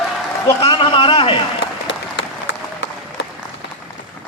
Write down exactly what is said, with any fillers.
वो काम हमारा है।